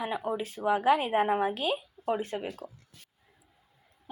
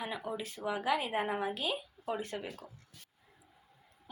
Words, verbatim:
ವಾಹನ ಓಡಿಸುವಾಗ ನಿಧಾನವಾಗಿ ಓಡಿಸಬೇಕು.